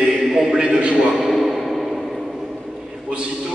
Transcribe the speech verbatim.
Et comblé de joie. Aussitôt,